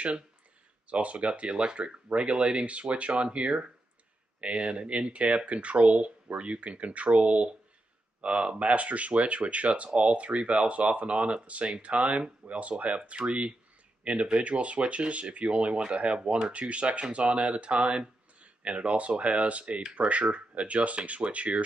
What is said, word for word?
It's also got the electric regulating switch on here and an in-cab control where you can control uh, master switch, which shuts all three valves off and on at the same time. We also have three individual switches if you only want to have one or two sections on at a time. And it also has a pressure adjusting switch here.